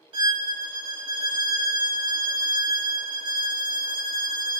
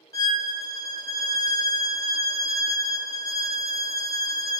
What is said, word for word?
(no speech)